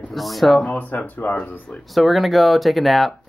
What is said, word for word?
I can only, so, I can almost have two hours of sleep. So we're gonna go take a nap,